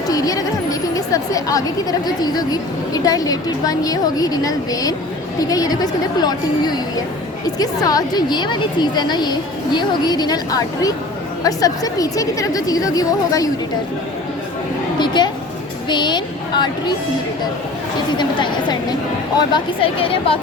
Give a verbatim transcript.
Interior अगर हम देखेंगे सबसे आगे की तरफ जो चीज़ होगी ये डायलेटेड वन, ये होगी रिनल वेन, ठीक है। ये देखो इसके अंदर क्लॉटिंग भी हुई हुई है। इसके साथ जो ये वाली चीज़ है ना, ये ये होगी रिनल आर्टरी, और सबसे पीछे की तरफ जो चीज़ होगी वो होगा यूरेटर, ठीक है। वेन, आर्टरी, यूरेटर, ये चीज़ें बताई हैं सर ने। और बाकी सर कह रहे हैं बाकी